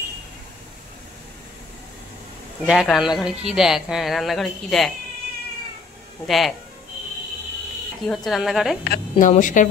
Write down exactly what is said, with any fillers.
দেখ রান্নাঘরে কি দেখ, হ্যাঁ রান্নাঘরে কি দেখ, দেখ কি হচ্ছে রান্নাঘরে। নমস্কার